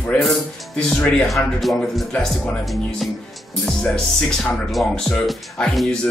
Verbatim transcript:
forever. This is already one hundred longer than the plastic one I've been using, and this is at six hundred long, so I can use this